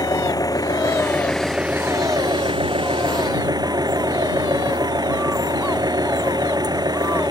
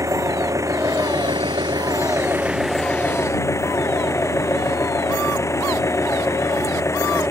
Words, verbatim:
(no speech)